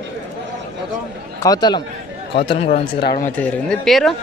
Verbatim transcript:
కౌతలం కౌతలం గ్రౌండ్స్కి రావడం అయితే జరిగింది. పేరు